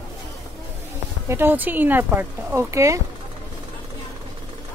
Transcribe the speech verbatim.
এটা হচ্ছে ইনার পার্টটা। ওকে,